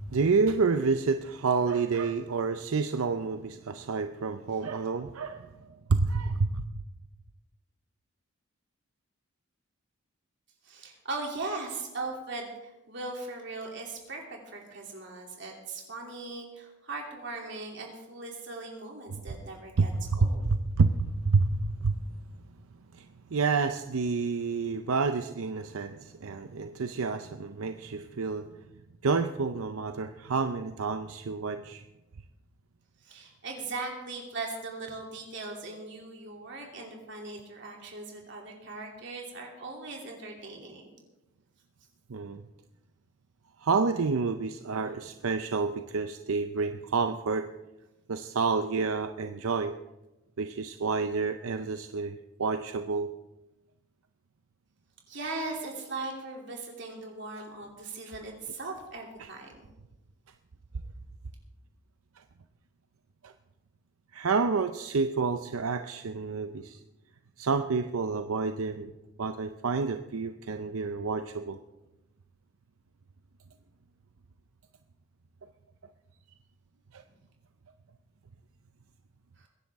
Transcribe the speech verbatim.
Do you revisit holiday or seasonal movies aside from Home Alone? Oh yes, Elfred Will Ferrell is perfect for Christmas. It's funny, heartwarming, and full of silly moments that never gets old. Yes, the body's innocence and enthusiasm makes you feel joyful no matter how many times you watch. Exactly, plus the little details in New York and the funny interactions with other characters are always entertaining. Hmm. Holiday movies are special because they bring comfort, nostalgia, and joy, which is why they're endlessly watchable. Yes, it's like we're visiting the warmth of the season itself every time. How about sequels to action movies? Some people avoid them, but I find a few can be rewatchable.